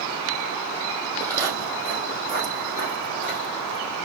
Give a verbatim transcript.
(no speech)